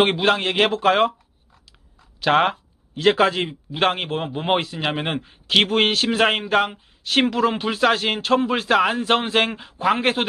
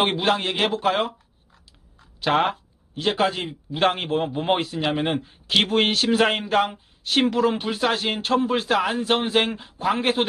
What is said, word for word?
여기 무당 얘기해볼까요? 자, 이제까지 무당이 뭐, 뭐, 뭐 있었냐면은, 기부인, 심사임당, 심부름, 불사신, 천불사, 안선생, 관계소